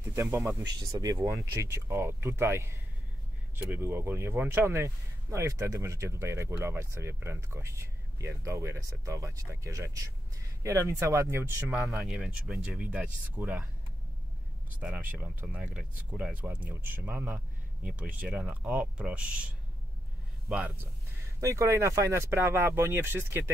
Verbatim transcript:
Tempomat musicie sobie włączyć o tutaj, żeby był ogólnie włączony. No i wtedy możecie tutaj regulować sobie prędkość, pierdoły, resetować, takie rzeczy. Kierownica ładnie utrzymana, nie wiem czy będzie widać, skóra, postaram się wam to nagrać, skóra jest ładnie utrzymana, nie poździerana, o proszę bardzo. No i kolejna fajna sprawa, bo nie wszystkie te